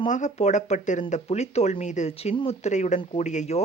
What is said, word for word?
மாக போடப்பட்டிருந்த புலித்தோல் மீது சின்முத்திரையுடன் கூடிய யோ